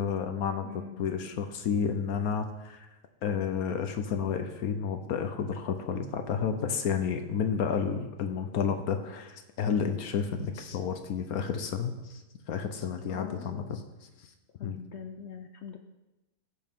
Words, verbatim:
معنى التطوير الشخصي إن أنا آه، أشوف أنا واقف فين وأبدأ أخد الخطوة اللي بعدها. بس يعني من بقى المنطلق ده، هل أنت شايفة إنك اتطورتي في آخر السنة في آخر السنة دي اه عدت عامة؟ اه مم. جدا يعني الحمد لله.